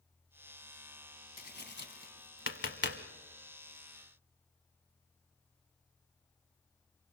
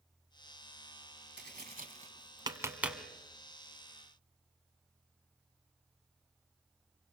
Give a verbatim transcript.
(no speech)